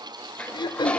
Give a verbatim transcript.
(no speech)